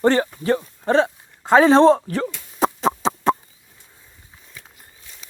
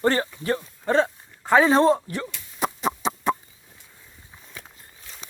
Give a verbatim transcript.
अरे अरे खाली ना हो